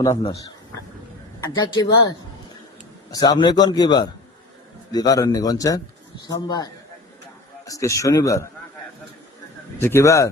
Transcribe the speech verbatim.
আপনার আচ্ছা কি বার আচ্ছা আপনি কোন কি বার দিবারেন নি কোন চান সোমবার আজকে শনিবার যে কি বার